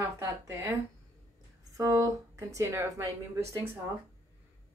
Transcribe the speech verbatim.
Have that there. Full container of my immune boosting salve.